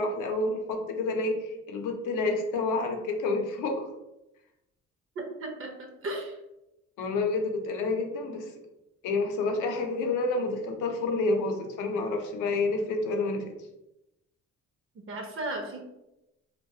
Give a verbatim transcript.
واحدة أول ما نحط كده ألاقي البيض طلع استوى على الكيكة من فوق. والله بجد كنت قلقانة جدًا، بس هي ما حصلهاش أي حاجة غير إن أنا لمّا دخلتها الفرن هي باظت، فأنا ما أعرفش بقى هي نفعت والّا ما نفعتش. أنتِ عارفة في